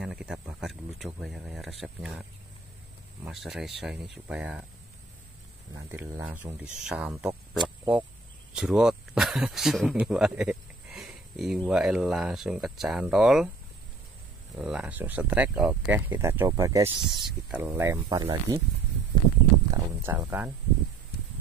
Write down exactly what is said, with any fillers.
Nah, kita bakar dulu coba ya kayak resepnya Mas Reza ini supaya nanti langsung disantok plekok jerot langsung iwae iwae langsung kecantol langsung setrek. Oke, kita coba guys, kita lempar lagi, kita uncalkan.